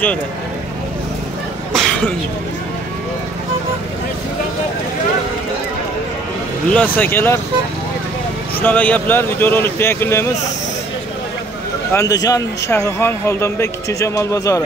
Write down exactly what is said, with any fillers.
Şöyle. Xullas akalar, shunaqa gaplar videorolikda yakunlaymiz. Andijon Shahrixon Xoldonbek Cho'jamol bozori.